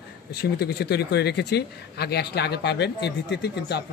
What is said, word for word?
সীমিত কিছু তৈরি করে রেখেছি, আগে আসলে আগে পাবেন এই ভিত্তিতে কিন্তু